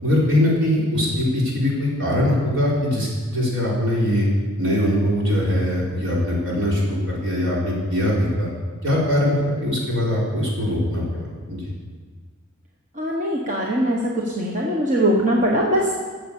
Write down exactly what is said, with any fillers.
मगर कहीं न कहीं उसके पीछे भी कोई कारण होगा कि जिसकी वजह से आपने ये नए अनुभव जो है ये आपने करना शुरू कर दिया या आपने किया भी था। क्या कारण था कि उसके बाद आपको इसको रोकना पड़ा? जी। अ, नहीं, कारण ऐसा कुछ नहीं था कि मुझे रोकना पड़ा, बस